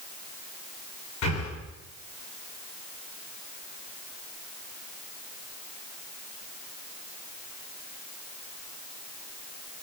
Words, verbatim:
(no speech)